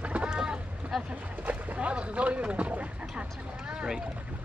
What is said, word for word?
Okay. Right.